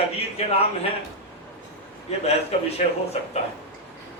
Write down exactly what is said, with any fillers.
कबीर के नाम है, ये बहस का विषय हो सकता है।